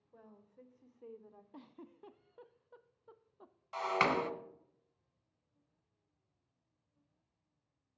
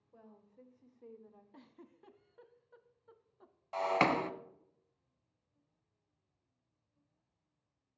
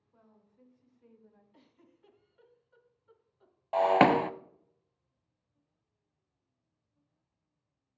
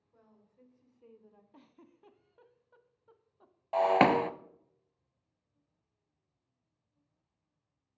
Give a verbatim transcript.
Well, since you say that I'm